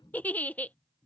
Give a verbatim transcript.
(no speech)